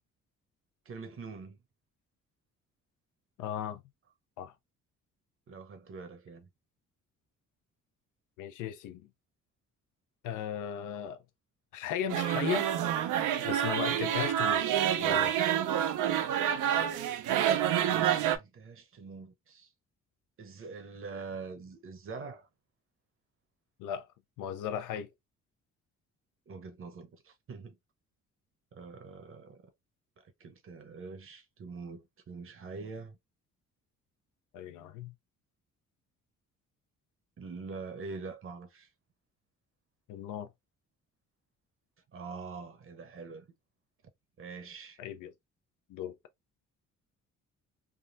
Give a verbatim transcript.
كلمة نون. اه صح. لو خدت بالك يعني. ماشي يا سيدي. آه حاجة مش حقيقة بس ما وقتلهاش تموت. وقتلهاش تموت. الز... ال... الزرع. لا، ما هو الزرع حي. وجهة نظر برضه. آه... أكلتهاش تموت ومش حية. أي نعم. لا إيه، لا معرفش. النار. آه إيه ده، حلوة دي. ماشي. عيب يلا دور.